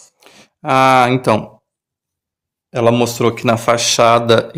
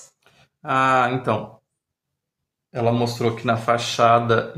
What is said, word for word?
Ah, então, ela mostrou que na fachada